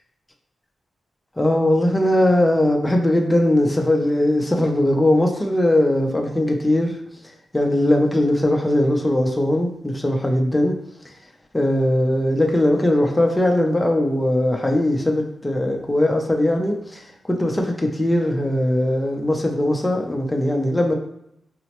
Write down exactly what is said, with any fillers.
اه والله انا بحب جدا السفر السفر جوه مصر، آه، في اماكن كتير. يعني الاماكن اللي نفسي اروحها زي الاقصر واسوان، نفسي اروحها جدا. آه، لكن الاماكن اللي روحتها فعلا بقى وحقيقي سابت آه، جوايا اثر يعني. كنت بسافر كتير، آه، المصيف ده مثلا لما كان يعني لما